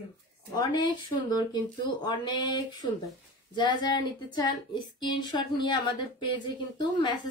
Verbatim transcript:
অনেক সুন্দর, কিন্তু অনেক সুন্দর। যারা যারা নিতে চান স্ক্রিনশট নিয়ে আমাদের পেজে কিন্তু মেসেজ